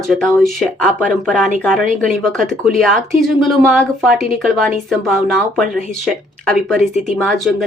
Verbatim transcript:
જતા હોય છે। આ પરંપરાને કારણે ઘણી વખત ખુલ્લી આગથી જંગલોમાં આગ ફાટી નીકળવાની સંભાવનાઓ પણ રહે છે। આવી પરિસ્થિતિમાં જંગલ